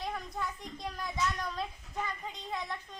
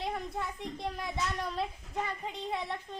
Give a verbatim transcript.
हम झांसी के मैदानों में, जहाँ खड़ी है लक्ष्मी